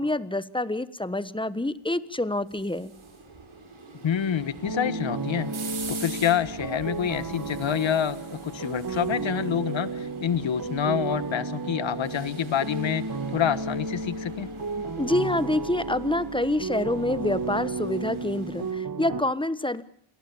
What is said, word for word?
या दस्तावेज समझना भी एक चुनौती है। हुँ, इतनी सारी चुनौतियाँ हैं। तो फिर क्या शहर में कोई ऐसी जगह या कुछ वर्कशॉप है जहाँ लोग ना इन योजनाओं और पैसों की आवाजाही के बारे में थोड़ा आसानी से सीख सकें? जी हाँ, देखिए अब ना कई शहरों में व्यापार सुविधा केंद्र या कॉमन सर्व